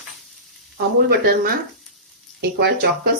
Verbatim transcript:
અમૂલ બટરમાં એકવાર ચોક્કસ